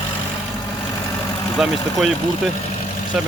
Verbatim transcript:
Замість такої бурти